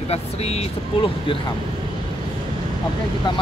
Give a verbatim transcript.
Kita Sri sepuluh dirham. Oke, kita